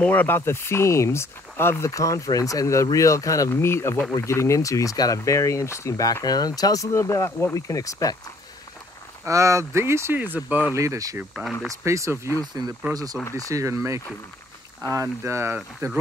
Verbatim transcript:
more about the themes of the conference and the real kind of meat of what we're getting into. He's got a very interesting background. Tell us a little bit about what we can expect. Uh, the issue is about leadership and the space of youth in the process of decision making, and uh, the